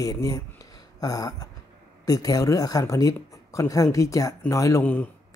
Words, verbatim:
เหตุเนี่ยตึกแถวหรืออาคารพาณิชย์ค่อนข้างที่จะน้อยลง